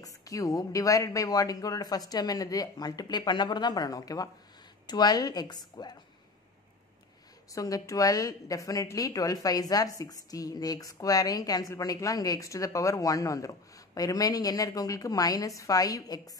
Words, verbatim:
x cube divided by what? இங்கோட first term என்னது? multiply பண்ண அப்புறம் தான் பண்ணணும். ஓகேவா? twelve x square. So இங்க twelve definitely twelve fives are sixty. இந்த x square ஐயும் cancel பண்ணிக்கலாம். இங்க x to the power one வந்துரும். By remaining என்ன இருக்கு உங்களுக்கு? minus five x